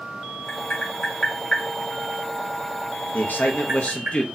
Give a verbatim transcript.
The excitement was subdued.